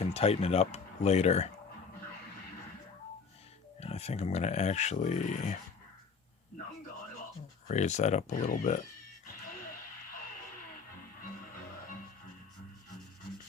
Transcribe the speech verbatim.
can tighten it up later. And I think I'm going to actually raise that up a little bit.